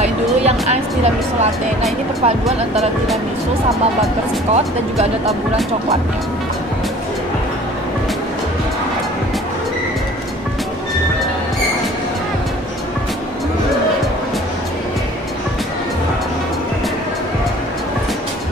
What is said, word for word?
Dulu yang ice tiramisu latte. Nah ini perpaduan antara tiramisu sama butterscotch dan juga ada taburan coklatnya.